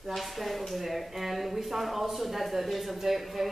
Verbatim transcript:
glass plant over there. And we found also that the, there's a very, very